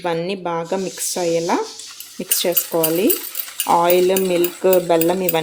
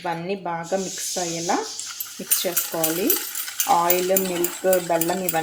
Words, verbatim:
ఇవన్నీ బాగా మిక్స్ అయ్యేలా మిక్స్ చేసుకోవాలి. ఆయిల్, మిల్క్, బెల్లం ఇవన్నీ